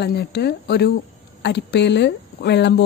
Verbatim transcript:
കളഞ്ഞിട്ട് ഒരു അരിപ്പയിൽ വെള്ളം